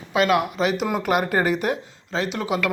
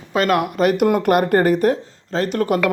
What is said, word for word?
పైన రైతులను క్లారిటీ అడిగితే రైతులు కొంతమంది